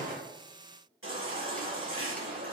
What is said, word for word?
(no speech)